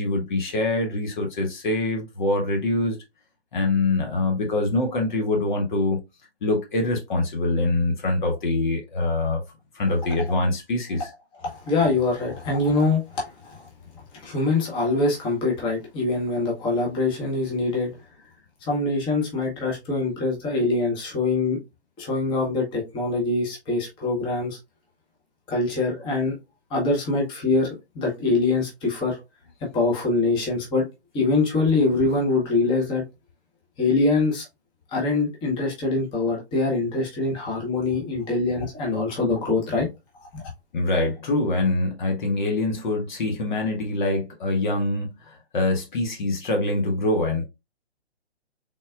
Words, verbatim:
would be shared, resources saved, war reduced, and uh, because no country would want to look irresponsible in front of the uh, front of the advanced species. Yeah, you are right. And you know, humans always compete, right? Even when the collaboration is needed, some nations might rush to impress the aliens, showing showing off their technology, space programs, culture, and others might fear that aliens prefer a powerful nations. But eventually, everyone would realize that aliens aren't interested in power; they are interested in harmony, intelligence, and also the growth, right? Right, true. And I think aliens would see humanity like a young uh, species struggling to grow, and